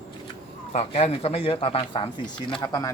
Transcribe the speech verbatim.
ต่อแก้วนึงก็ไม่เยอะประมาณ สามสี่ ชิ้นนะครับประมาณ